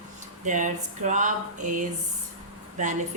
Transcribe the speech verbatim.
Their scrub is beneficial